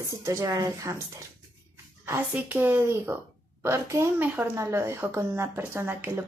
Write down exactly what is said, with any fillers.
necesito llevar el hámster. Así que digo, ¿por qué mejor no lo dejo con una persona que lo